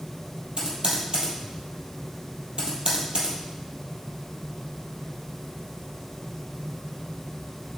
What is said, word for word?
(no speech)